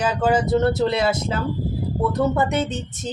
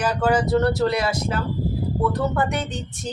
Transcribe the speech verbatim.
Share করার জন্য চলে আসলাম। প্রথম পাতেই দিচ্ছি